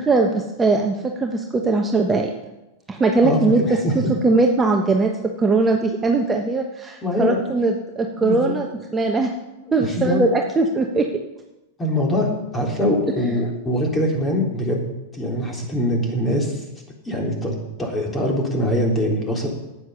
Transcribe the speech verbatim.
بس أنا فاكرة بسكوت العشر دقايق، إحنا كلنا آه كمية فاكر. بسكوت وكمية معجنات في الكورونا دي، أنا تقريبًا ما هي خرجت من الكورونا تخنانة بسبب بالضبط. الأكل في البيت. الموضوع عارفة و وغير كده كمان بجد يعني أنا حسيت إن الناس يعني ت ت تقاربوا اجتماعيًا تاني، اللي هو مثلًا